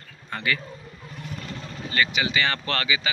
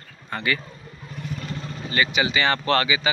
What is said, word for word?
आगे लेके चलते हैं आपको आगे तक।